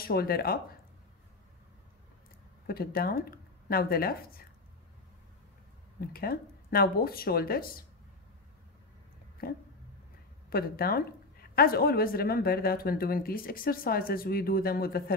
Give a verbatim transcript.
shoulder up, put it down. Now the left. Okay, now both shoulders. Okay, put it down. As always, remember that when doing these exercises, we do them with the